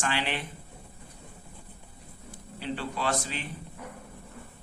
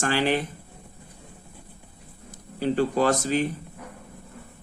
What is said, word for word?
sin A into cos B